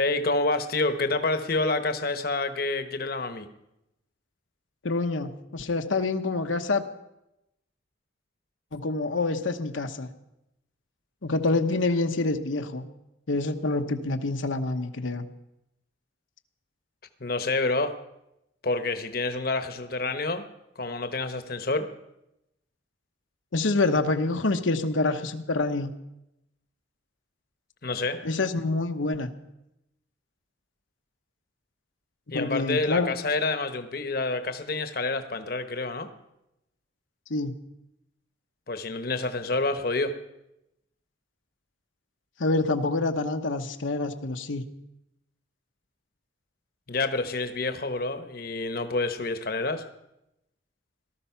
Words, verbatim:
Hey, ¿cómo vas, tío? ¿Qué te ha parecido la casa esa que quiere la mami? Truño. O sea, está bien como casa o como, oh, esta es mi casa. O que tal vez viene bien si eres viejo. Que eso es por lo que la piensa la mami, creo. No sé, bro. Porque si tienes un garaje subterráneo, como no tengas ascensor, Eso es verdad. ¿Para qué cojones quieres un garaje subterráneo? no sé. Esa es muy buena. Y Porque, aparte, la claro, casa era de más de un piso. La casa tenía escaleras para entrar, creo, ¿no? sí. Pues si no tienes ascensor, vas jodido. A ver, tampoco era tan alta las escaleras, pero sí. Ya, pero si eres viejo, bro, y no puedes subir escaleras.